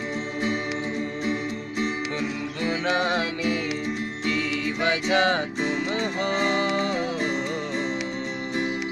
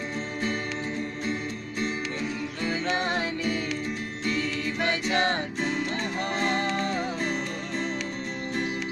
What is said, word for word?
गुनगुनाने की वजह तुम हो।